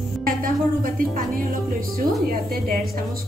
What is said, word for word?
এটা বৰবাতিত পানী অলপ লৈছো ইয়াতে ডেৰ চামুচ